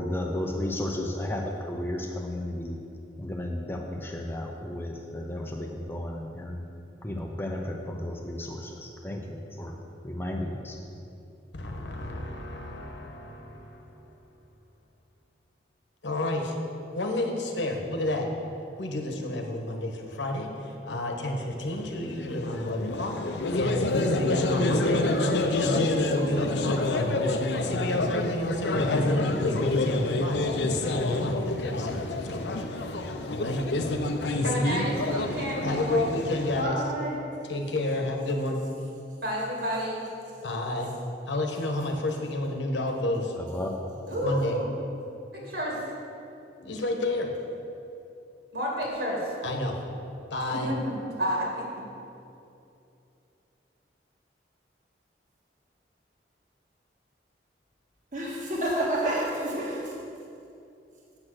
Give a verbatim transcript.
the, those resources. I have a careers community. I'm going to definitely share that with them so they can go and, and you know, benefit from those resources. Thank you for reminding us. All right, one minute to spare. Look at that. We do this room every Monday through Friday, uh, ten fifteen to usually around eleven o'clock. Have a great weekend, guys. Take care. Have a good one. Bye, everybody. Bye. I'll let you know how my first weekend with the new dog goes. Monday. Pictures. He's right there. More pictures. I know. Bye. Bye.